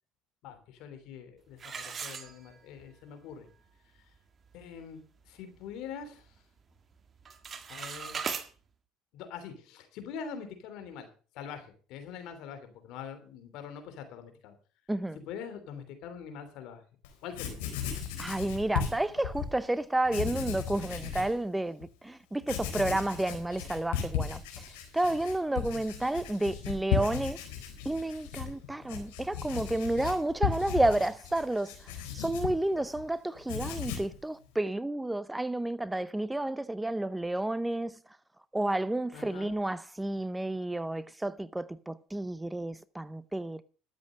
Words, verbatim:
Va, que yo elegí desaparecer el animal. Eh, se me ocurre. Eh, si pudieras... Así, ah, sí. Si pudieras domesticar un animal salvaje, tenés un animal salvaje, porque no, un perro no puede ser domesticado. Uh-huh. Si pudieras domesticar un animal salvaje, ¿cuál sería? Ay, mira, ¿sabés que justo ayer estaba viendo un documental de, de... ¿Viste esos programas de animales salvajes? Bueno, estaba viendo un documental de leones y me encantaron. Era como que me daba muchas ganas de abrazarlos. Son muy lindos, son gatos gigantes, todos peludos. Ay, no, me encanta. Definitivamente serían los leones o algún felino así medio exótico, tipo tigres, panteras.